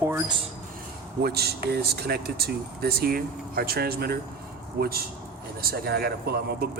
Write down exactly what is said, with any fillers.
cords, which is connected to this here, our transmitter, which in a second I gotta pull out my book bag.